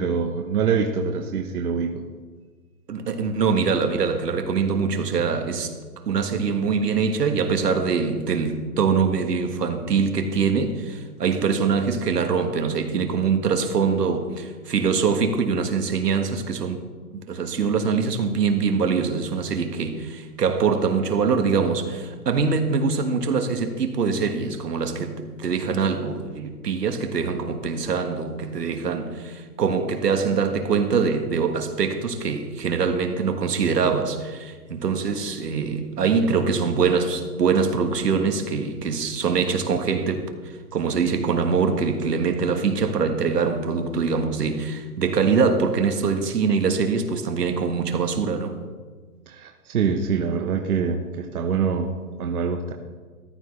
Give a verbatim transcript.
Pero no lo he visto, pero sí, sí lo ubico. Eh, No, mírala, mírala, te la recomiendo mucho. O sea, es una serie muy bien hecha y a pesar de- del tono medio infantil que tiene, hay personajes que la rompen. O sea, y tiene como un trasfondo filosófico y unas enseñanzas que son, o sea, si uno las analiza, son bien, bien valiosas. Es una serie que, que aporta mucho valor, digamos. A mí me, me gustan mucho las, ese tipo de series, como las que te te dejan algo, eh, pillas, que te dejan como pensando, que te dejan como que te hacen darte cuenta de, de aspectos que generalmente no considerabas. Entonces, eh, ahí creo que son buenas, buenas producciones que, que son hechas con gente, como se dice, con amor, que, que le mete la ficha para entregar un producto, digamos, de, de calidad, porque en esto del cine y las series, pues también hay como mucha basura, ¿no? Sí, sí, la verdad que, que está bueno cuando algo está